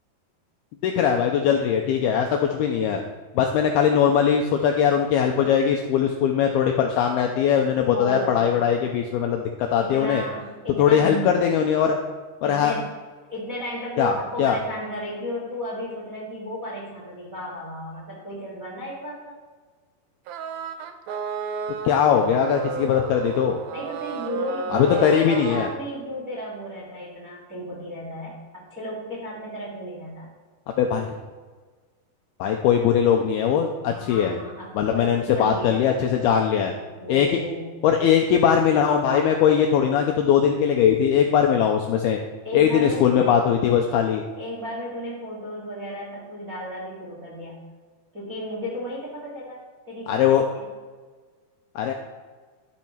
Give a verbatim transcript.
दिख रहा है भाई, तो जल रही है, ठीक है, ऐसा कुछ भी नहीं है। बस मैंने खाली नॉर्मली सोचा कि यार उनकी हेल्प हो जाएगी, स्कूल स्कूल में थोड़ी परेशान रहती है, उन्होंने बताया यार पढ़ाई वढ़ाई के बीच में मतलब दिक्कत आती है उन्हें, हाँ तो थोड़ी इतने हेल्प कर देंगे उन्हें। और और है इतने इतने टाइम तक वो क्या आपको क्या परेशान करेगी और तू अभी सोच रहा है कि वो परेशान हो रही। वाह वाह वाह, मतलब कोई सेंस बनना है इस बात का। तो क्या हो गया अगर किसी की मदद कर दी तो? नहीं तो तेरी बुजुर्ग की अभी तो सिंपैथी करी भी रहता नहीं है है। तभी क्यों तेरा वो रहता है, इतना सिंपैथी रहता है, अच्छे लोग के साथ में तेरा क्यों नहीं रहता। अबे भाई, भाई कोई बुरे लोग नहीं है, वो अच्छी है, हाँ अब मतलब मैंने उनसे बात कर लिया, अच्छे से जान लिया है। एक ही और एक ही बार मिला हूँ भाई मैं, कोई ये थोड़ी ना कि तू दो दिन के लिए गई थी, एक बार मिला हूँ उसमें से। एक एक दिन बार स्कूल में बात हुई थी बस खाली। एक बार में तूने फोटोज वगैरह सब कुछ डालना भी शुरू कर दिया, क्योंकि मुझे तो वहीं से पता चला तेरी अरे वो, सिंपैथी। अरे